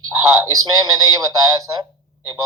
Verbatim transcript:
हाँ, इसमें मैंने ये बताया सर, एक